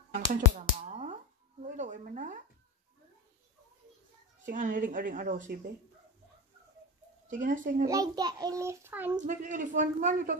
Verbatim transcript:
Kan curama. Lo daw ay mana. Sing ano ring-ring a rosy be. Sige na, sing na. Like the elephant. Like the elephant man. Ito